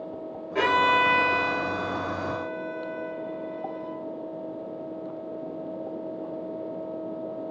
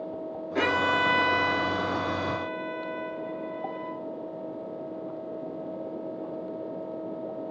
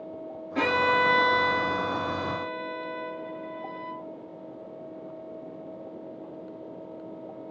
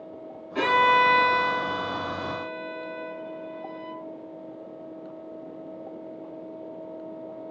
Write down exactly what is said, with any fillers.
(no speech)